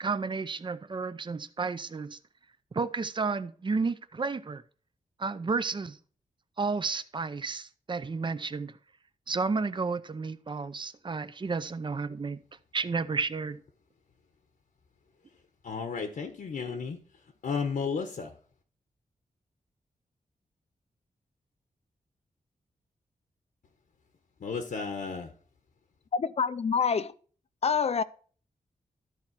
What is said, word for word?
combination of herbs and spices focused on unique flavor uh, versus all spice that he mentioned. So I'm going to go with the meatballs. Uh, he doesn't know how to make. She never shared. All right. Thank you, Yoni. Um, Melissa. Melissa. I had to find the mic. All right.